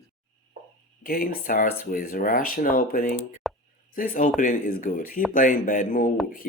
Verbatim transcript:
Game starts with Russian opening. This opening is good. He playing bad move. He